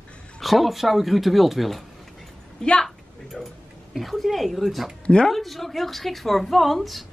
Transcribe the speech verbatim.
Zelf zou ik Ruud de Wild willen. Ja. Ik ook. Een goed idee, Ruud. Ja. Ja? Ruud is er ook heel geschikt voor, want